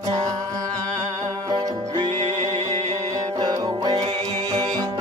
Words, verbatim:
time.